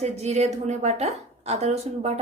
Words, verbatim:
জিরে ধনে বাটা, আদা রসুন বাটা